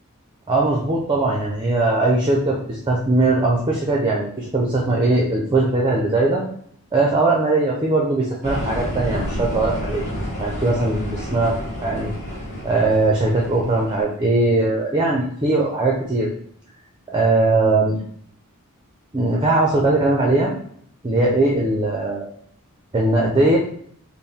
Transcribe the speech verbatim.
اه مظبوط طبعا. يعني هي اي شركه بتستثمر، او مش كل الشركات، يعني في شركه بتستثمر ايه الفلوس بتاعتها اللي زايده آه، في اوراق ماليه، وفي برضه بيستثمرها في حاجات تانيه، يعني مش شرط اوراق ماليه. يعني في مثلا بيستثمرها في يعني آه شركات اخرى مش عارف ايه، يعني في حاجات كتير. آه في حاجه اصلا كنت عايز اكلمك عليها، اللي هي ايه ال- النقديه